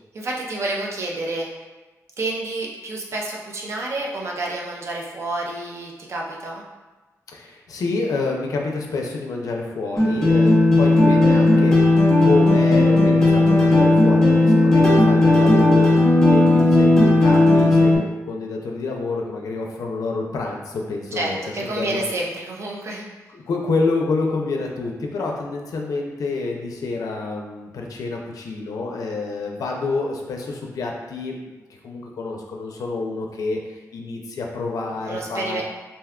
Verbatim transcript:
Infatti ti volevo chiedere, tendi più spesso a cucinare o magari a mangiare fuori, ti capita? Sì, ehm, mi capita spesso di mangiare fuori, ehm, poi dipende anche come ho iniziato a mangiare fuori, perché se magari devo fare del lavoro e quindi sei impegcati, sei con dei datori di lavoro che magari offrono loro il pranzo, penso Certo, che penso che conviene sempre comunque. Que quello quello conviene a tutti, però tendenzialmente di sera, mhmm, per cena cucino, ehm, vado spesso su piatti che comunque conosco, non sono uno che inizia a provare, Uno fa